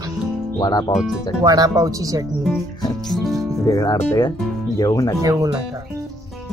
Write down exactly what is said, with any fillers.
वडापावची चटणी वडापावची चटणी वेगळा अर्थ का घेऊ नका घेऊ नका